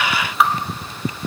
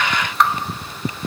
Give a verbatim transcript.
(no speech)